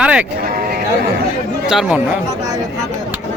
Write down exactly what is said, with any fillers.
আরেক চার মন না